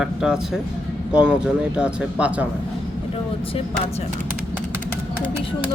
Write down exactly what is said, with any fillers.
একটা আছে কম ওজনে, এটা আছে পাঁচ আনা, এটা হচ্ছে পাঁচ আনা, খুবই সুন্দর।